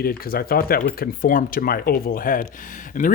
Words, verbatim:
because I thought that would conform to my oval head. And the